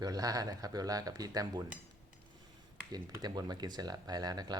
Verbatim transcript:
เบลล่านะครับเบลล่ากับพี่แต้มบุญกินพี่แต้มบุญมากินเสร็จละไปแล้วนะครับ